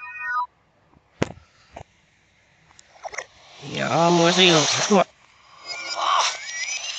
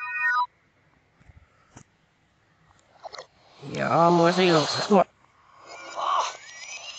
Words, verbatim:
いやー、もやしが、